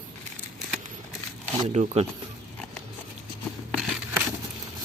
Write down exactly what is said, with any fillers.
มาดูกัน